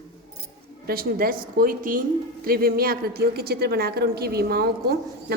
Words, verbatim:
प्रश्न दस, कोई तीन त्रिविमीय आकृतियों के चित्र बनाकर उनकी विमाओं को